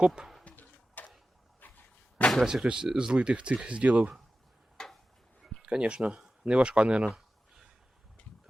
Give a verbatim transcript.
коп. Якраз хтось злитих цих зробив. Звісно, не важка, мабуть.